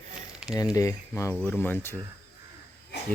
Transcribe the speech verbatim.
ఏంటి మా ఊరు మంచు.